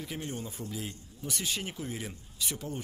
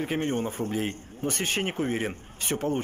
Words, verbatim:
Несколько миллионов рублей. Но священник уверен, все получится.